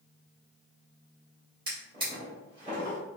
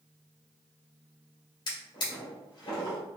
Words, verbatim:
(no speech)